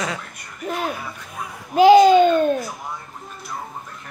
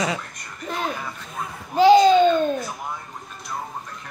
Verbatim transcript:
Make sure they don't have more.